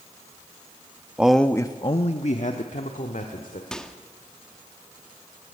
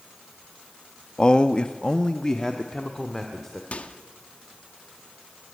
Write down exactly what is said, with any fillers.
Oh, if only we had the chemical methods that